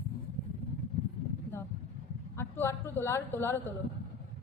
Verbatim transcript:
দাও আটটু আটটু তোলার তোলারও তোলো।